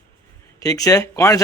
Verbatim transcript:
ઠીક છે. કોણ